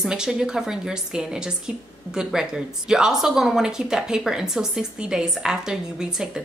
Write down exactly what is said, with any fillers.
Make sure you're covering your skin and just keep good records. You're also going to want to keep that paper until sixty days after you retake the